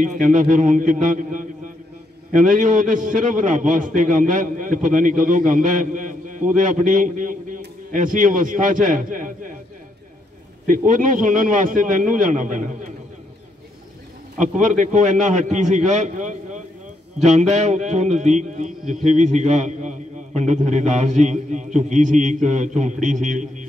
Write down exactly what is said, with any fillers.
ਕਹਿੰਦਾ ਫਿਰ ਹੁਣ ਕਿੱਦਾਂ? ਕਹਿੰਦਾ ਜੀ ਉਹ ਤੇ ਸਿਰਫ ਰੱਬ ਵਾਸਤੇ ਗਾਉਂਦਾ ਤੇ ਪਤਾ ਨਹੀਂ ਕਦੋਂ ਗਾਉਂਦਾ, ਉਹਦੇ ਆਪਣੀ ਐਸੀ ਅਵਸਥਾ 'ਚ ਹੈ ਤੇ ਉਹਨੂੰ ਸੁਣਨ ਵਾਸਤੇ ਤੈਨੂੰ ਜਾਣਾ ਪੈਣਾ। ਅਕਬਰ ਦੇਖੋ ਇੰਨਾ ਹੱਠੀ ਸੀਗਾ, ਜਾਂਦਾ ਹੈ ਉੱਥੋਂ ਨਜ਼ਦੀਕ ਜਿੱਥੇ ਵੀ ਸੀਗਾ ਪੰਡਿਤ ਹਰੀਦਾਸ ਜੀ ਝੁੱਗੀ ਸੀ, ਇੱਕ ਝੌਂਪੜੀ ਸੀ,